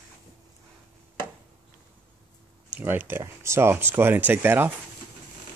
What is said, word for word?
right there. So let's go ahead and take that off.